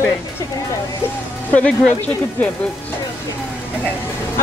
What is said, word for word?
For the grilled chicken sandwich. Okay.